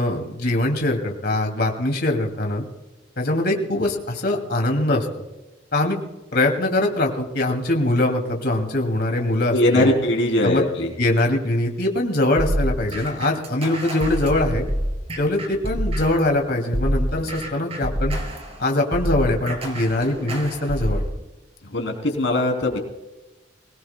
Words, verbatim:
अ, जेवण शेअर करता, बातमी शेअर करताना त्याच्यामध्ये खूप असं असं आनंद असतो. तर आम्ही प्रयत्न करत राहतो, की आमची मुलं मतलब जो आमचे होणारे मुलं असतील, येणारी पिढी जी आहे आपली. येणारी पिढी ती पण जवळ असायला पाहिजे ना. आज आम्ही लोकं जेवढे जवळ आहे, तेवढे ते पण जवळ व्हायला पाहिजे. मग नंतर असं असतं ना, की आपण आज आपण जवळ आहे, पण आपण येणारी पिढी नसते ना जवळ. हो, नक्कीच मला तर